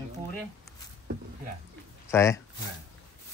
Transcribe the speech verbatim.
ปูดิใส่